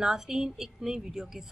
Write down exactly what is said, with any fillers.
नाज़रीन, एक नई वीडियो के साथ